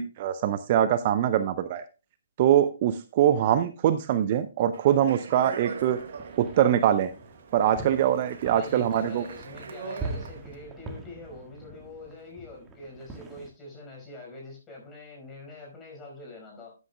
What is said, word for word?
समस्या का सामना करना पड़ रहा है, तो उसको हम खुद समझें और खुद हम उसका एक उत्तर निकालें। पर आजकल क्या हो रहा है कि आजकल हमारे को उसमें क्या होगा, जैसे क्रिएटिविटी है वो भी थोड़ी वो हो जाएगी, और कि जैसे कोई सिचुएशन ऐसी आ गई जिस पे अपने निर्णय अपने हिसाब से लेना था